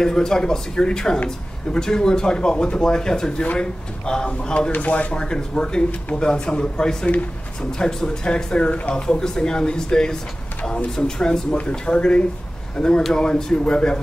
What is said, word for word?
We're going to talk about security trends. In particular, we're going to talk about what the Black Hats are doing, um, how their black market is working, a little bit on some of the pricing, some types of attacks they're uh, focusing on these days, um, some trends and what they're targeting, and then we're going to web applications.